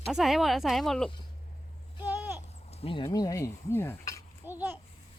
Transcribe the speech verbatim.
เอาใส่ให้หมดเอาใส่ให้หมดลูกมีไหนมีไหนมีไหน